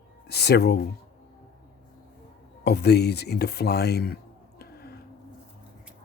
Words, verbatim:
several of these into flame.